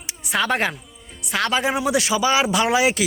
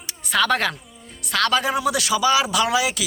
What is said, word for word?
চা বাগান চা বাগানের মধ্যে সবার ভালো লাগে কি